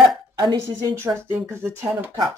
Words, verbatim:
And this is interesting because the Ten of Cups